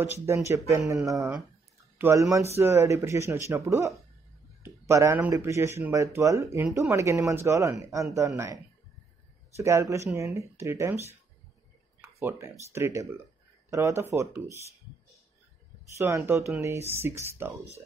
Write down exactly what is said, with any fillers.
వచ్చిందని చెప్పాను నిన్న. ట్వెల్వ్ మంత్స్ డిప్రిషియేషన్ వచ్చినప్పుడు per annum depreciation by twelve into మనకి ఎన్ని మంత్స్ కావాలో అన్ని, అంత నైన్. సో క్యాలిక్యులేషన్ చేయండి. Three times four times three table, తర్వాత ఫోర్ టూస్. సో ఎంత అవుతుంది? Six thousand.